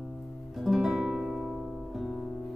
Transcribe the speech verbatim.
(no speech)